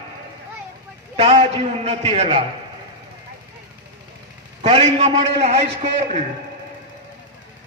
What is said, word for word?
ता आज उन्नति है। Kalinga model high school